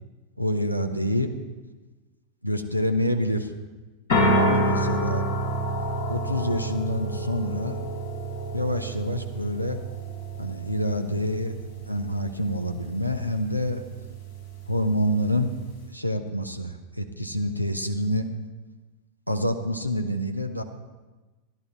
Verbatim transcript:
o iradeyi gösteremeyebilir. Mesela otuz yaşından sonra yavaş yavaş böyle hani iradeye hem hakim olabilme hem de hormonların şey yapması, etkisini, tesirini azaltması nedeniyle daha